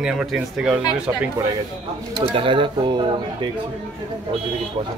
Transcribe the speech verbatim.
আমরা ট্রেন্স থেকে already shopping করে গেছি, তো দেখা যাক ও দেখছি ওর যদি কিছু পছন্দ।